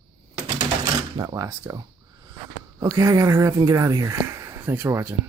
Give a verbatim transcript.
Not last go. Okay, I gotta hurry up and get out of here. Thanks for watching.